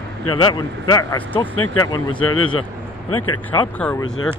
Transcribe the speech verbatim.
Yeah, that one, that, I still think that one was there. There's a, I think a cop car was there.